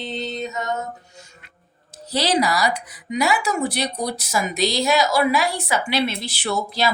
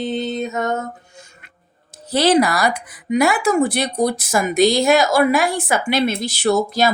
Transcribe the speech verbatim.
हे नाथ, न तो मुझे कुछ संदेह है और न ही सपने में भी शोक या